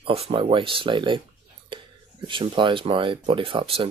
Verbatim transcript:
off my waist lately, which implies my body fat percentage